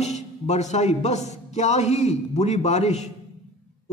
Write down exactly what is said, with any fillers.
बरसाई, बस क्या ही बुरी बारिश।